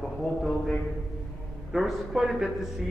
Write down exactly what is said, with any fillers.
The whole building. There was quite a bit to see.